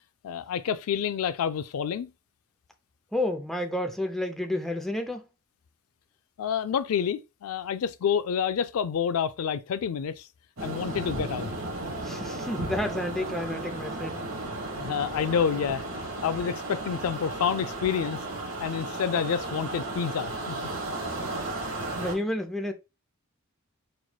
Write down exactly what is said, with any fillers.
Uh, I kept feeling like I was falling. Oh my god, so like did you hallucinate? Or- Uh, not really. Uh, I just go. Uh, I just got bored after like thirty minutes and wanted to get out. That's anticlimactic, my friend. Uh, I know. Yeah, I was expecting some profound experience, and instead I just wanted pizza. The human spirit